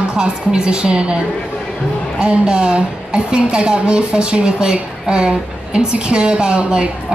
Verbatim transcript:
classical musician, and and uh, I think I got really frustrated with like, or insecure about like.